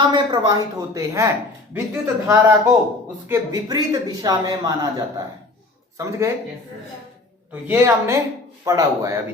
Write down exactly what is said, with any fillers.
में प्रवाहित होते हैं, विद्युत धारा को उसके विपरीत दिशा में माना जाता है। समझ गए? तो ये हमने पढ़ा हुआ है अभी।